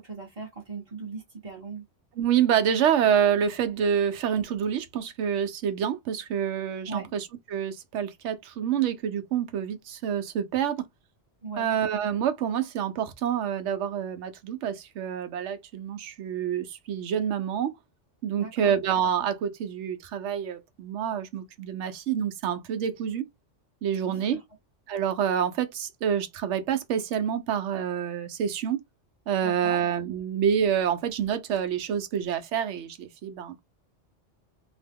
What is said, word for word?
Chose à faire quand tu as une to-do list hyper longue? Oui, bah, déjà, heu, le fait de faire une to-do list, je pense que c'est bien parce que j'ai Ouais. l'impression que c'est pas le cas de tout le monde et que du coup, on peut vite se se perdre. Ouais. Heu, moi, pour moi, c'est important, heu, d'avoir, heu, ma to-do parce que, bah, là, actuellement, je suis suis jeune maman, donc D'accord. heu, ben, à côté du travail, heu, pour moi, heu, je m'occupe de ma fille, donc c'est un peu décousu, les Bien sûr. journées. Alors, heu, en fait, s heu, je travaille pas spécialement par, heu, session, D'accord. heu, mais heu, en fait, je note, heu, les choses que j'ai à faire et je les fais, ben